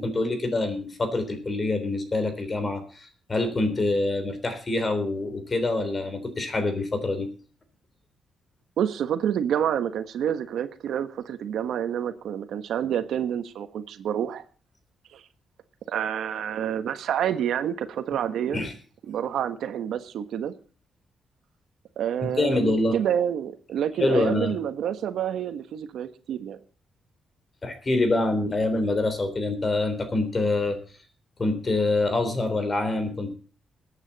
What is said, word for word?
ممكن تقول لي كده فترة الكلية بالنسبة لك، الجامعة، هل كنت مرتاح فيها و- وكده ولا ما كنتش حابب الفترة دي؟ بص، فترة الجامعة أنا ما كانش ليا ذكريات كتير أوي في فترة الجامعة، لأن أنا ما كن- ما كانش عندي اتندنس فما كنتش بروح. آه بس عادي يعني، كانت فترة عادية، بروح أمتحن بس وكده. جامد آه كده والله. يعني، لكن حلو. أيام انا المدرسة بقى هي اللي فيه ذكريات كتير يعني. احكي لي بقى عن ايام المدرسة وكده. انت انت كنت كنت ازهر ولا عام؟ كنت